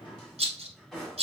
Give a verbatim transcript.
(no speech)